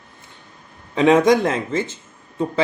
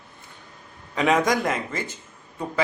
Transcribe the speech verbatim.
Another language to